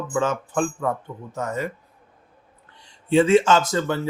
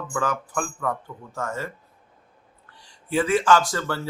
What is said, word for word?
बड़ा फल प्राप्त होता है। यदि आपसे बन